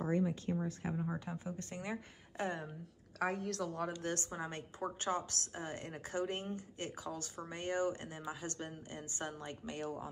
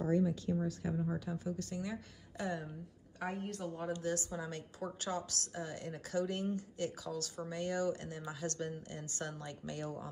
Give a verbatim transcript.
Sorry, my camera's having a hard time focusing there. Um, I use a lot of this when I make pork chops uh, in a coating. It calls for mayo, and then my husband and son like mayo on